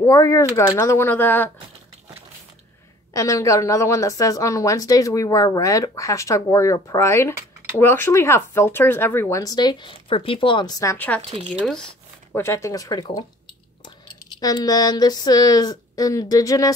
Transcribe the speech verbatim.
Warriors, we got another one of that. And then we got another one that says, on Wednesdays we wear red, hashtag Warrior Pride. We actually have filters every Wednesday for people on Snapchat to use, which I think is pretty cool. And then this is Indigenous